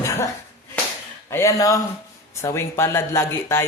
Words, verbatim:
Ayan, no? Sawing palad lagi tayo.